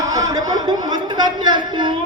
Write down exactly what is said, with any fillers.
कपडे पण खूप मस्त घातले तू.